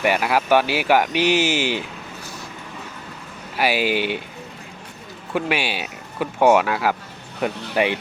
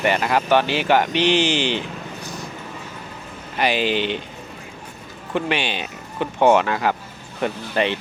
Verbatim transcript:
แต่นะครับตอนนี้ก็มีไอ้คุณแม่คุณพ่อนะครับเพิ่นได้